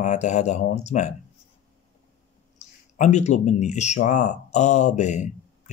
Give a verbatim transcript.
معناتها هذا هون ثمانية. عم يطلب مني الشعاع آ ب